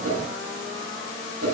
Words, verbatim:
(no speech)